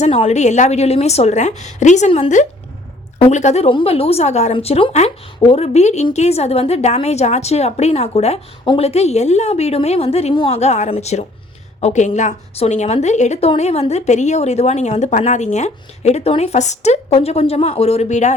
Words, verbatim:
நான் ஆல்ரெடி எல்லா வீடியோலையுமே சொல்கிறேன். ரீசன் வந்து உங்களுக்கு அது ரொம்ப லூஸ் ஆக ஆரம்பிச்சிடும். அண்ட் ஒரு பீட் இன்கேஸ் அது வந்து டேமேஜ் ஆச்சு அப்படின்னா கூட உங்களுக்கு எல்லா பீடுமே வந்து ரிமூவ் ஆக ஆரம்பிச்சிடும். ஓகேங்களா? ஸோ நீங்கள் வந்து எடுத்தோடனே வந்து பெரிய ஒரு இதுவாக நீங்கள் வந்து பண்ணாதீங்க. எடுத்தோடனே ஃபஸ்ட்டு கொஞ்சம் கொஞ்சமாக ஒரு ஒரு பீடாக